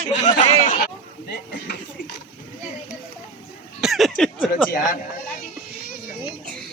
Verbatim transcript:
Hindi. Sunod siya.